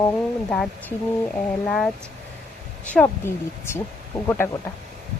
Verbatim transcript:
Long, দারচিনি, এলাচ সব দিয়ে দিচ্ছি গোটা গোটা।